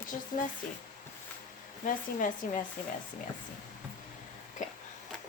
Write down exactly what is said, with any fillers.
Just messy. Messy, messy, messy, messy, messy. Okay.